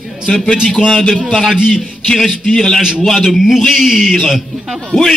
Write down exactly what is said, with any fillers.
Ce petit coin de paradis qui respire la joie de mourir. Oui.